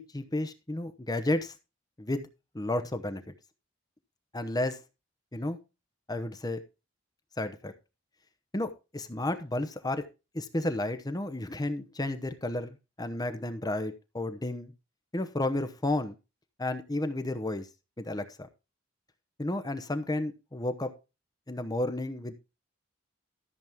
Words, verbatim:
cheapest you know gadgets with lots of benefits and less you know I would say side effect. You know smart bulbs are special lights. You know you can change their color and make them bright or dim you know from your phone and even with your voice with Alexa. You know and some can woke up in the morning with